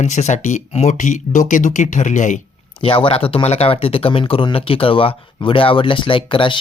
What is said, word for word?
माणसासाठी मोठी डोकेदुखी ठरली आहे. यावर आता तुम्हाला काय वाटते ते कमेंट करून नक्की कळवा. व्हिडिओ आवडल्यास लाईक करा.